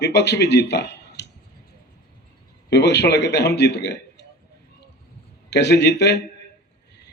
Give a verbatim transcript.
विपक्ष भी जीता, विपक्ष वाले कहते हम जीत गए। कैसे जीते?